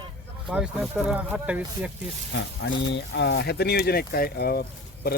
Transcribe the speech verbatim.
बावीस नंतर अठ्ठावीस एकतीस. हां आणि ह्याचं नियोजन आहे काय परत